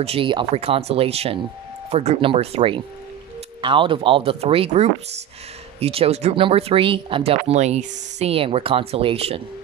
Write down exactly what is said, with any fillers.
energy of reconciliation for group number three. Out of all the three groups, you chose group number three. I'm definitely seeing reconciliation.